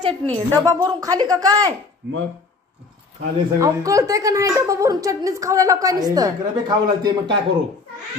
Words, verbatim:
चटणी डबा भरून खाली का काय? मग खाली सगळे कळतंय का नाही? डबा भरून चटणीच खावला काय नसतं. खावला ते मग काय करू?